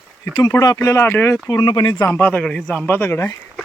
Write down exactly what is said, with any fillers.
इथून पुढं आपल्याला आढळेल पूर्णपणे जांभा दगड. हे जांभा दगड आहे.